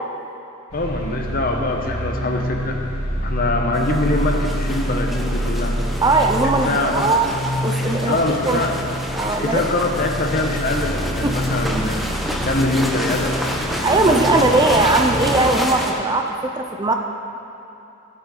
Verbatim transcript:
مالناش دعوه بقى بشكل اصحاب الفكره، احنا ما هنجيب منين مركز تشيل بلاشين كلها. اه يعني هم اه كده القرار بتاعتنا فيها مش اقل مثلا كام مليون ريال. ايوه ما دي انانيه يا عم، ايه يعني هم اخترعوا الفكره في دماغهم.